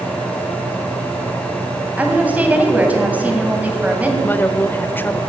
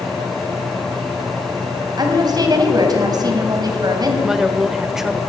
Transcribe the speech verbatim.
I would have stayed anywhere to have seen him only for a minute. Mother won't have trouble.